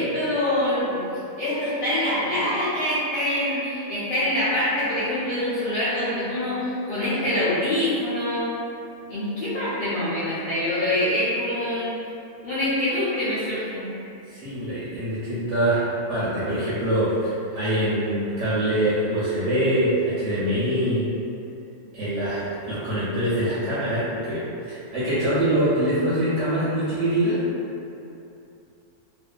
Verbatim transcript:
Esto esto está en la playa, está en está en la parte, por ejemplo, de un celular donde uno conecta el audífono. ¿En qué parte más o menos está ahí? Lo que es como una inquietud que me surge. Sí, hay en distintas partes. Por ejemplo, hay en cable U S B, H D M I, en las, los conectores de las cámaras, porque hay que echar que los teléfonos tienen cámaras muy chiquititas.